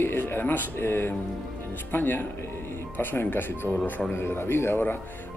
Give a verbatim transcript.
Además, eh, en España, y pasa en casi todos los órdenes de la vida ahora,